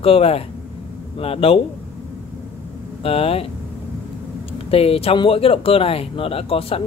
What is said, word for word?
cơ về là đấu. Đấy. Thì trong mỗi cái động cơ này nó đã có sẵn